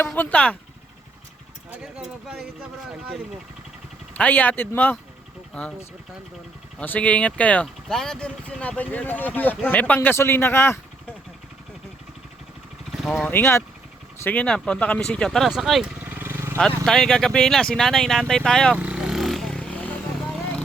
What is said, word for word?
Pupunta? Ay, atid mo? Ah. Oh, sige, ingat kayo. Sana din sinaban nyo na. May panggasolina ka? Oh, ingat. Sige na, punta kami sityo. Tara, sakay. At tayo gagabihin na, si nanay, inaantay tayo.